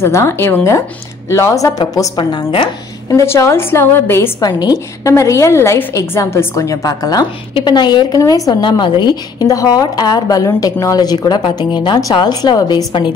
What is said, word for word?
தான் இவங்க லாஸா ப்ரப்போஸ் பண்ணாங்க. இந்த சார்ல்ஸ் லாவை பேஸ் பண்ணி நம்ம ரியல் லைஃப் எக்ஸாம்பிள்ஸ் கொஞ்சம் பார்க்கலாம். இப்போ நான் ஏற்கனவே சொன்ன மாதிரி இந்த ஹாட் ஏர் பலூன் டெக்னாலஜி கூட பார்த்தீங்கன்னா சார்ல்ஸ் லாவை பேஸ் பண்ணி